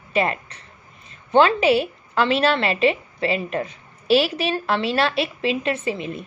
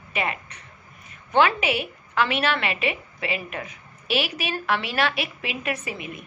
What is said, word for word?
Dad. One day, Amina met a painter. एक दिन अमीना एक पेंटर से मिली.